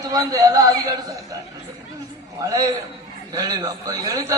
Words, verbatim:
ಬಂದು ಎಲ್ಲ ಅಧಿಕಾರಿ ಮಳೆ ಹೇಳಿ ಹೇಳಿದ